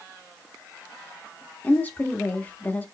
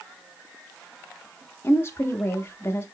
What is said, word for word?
In this pretty wave that has